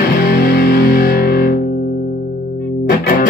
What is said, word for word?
(no speech)